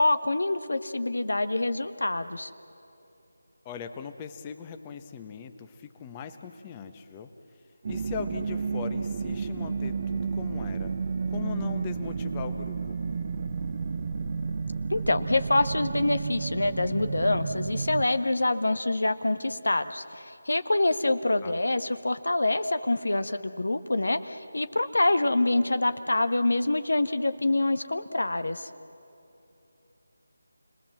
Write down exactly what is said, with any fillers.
Foco unindo flexibilidade e resultados. Olha, quando eu percebo o reconhecimento, fico mais confiante, viu? E se alguém de fora insiste em manter tudo como era, como não desmotivar o grupo? Então, reforce os benefícios, né, das mudanças e celebre os avanços já conquistados. Reconhecer o Ah, progresso fortalece a confiança do grupo, né, e protege o ambiente adaptável mesmo diante de opiniões contrárias.